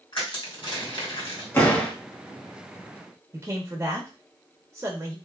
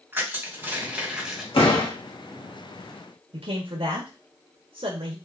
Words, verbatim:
You came for that? Suddenly